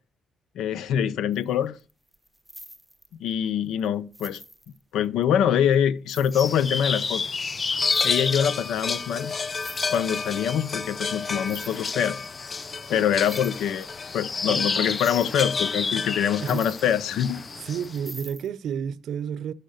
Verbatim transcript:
eh, de diferente color. Y, y no, pues, pues muy bueno, eh, y sobre todo por el tema de las fotos. Ella y yo la pasábamos mal cuando salíamos porque pues nos tomamos fotos feas, pero era porque, pues, no, no porque fuéramos feos, porque, porque teníamos cámaras feas. Sí, mi- mira que sí he visto esos